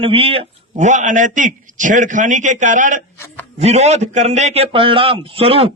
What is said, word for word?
व अनैतिक छेड़खानी के कारण विरोध करने के परिणाम स्वरूप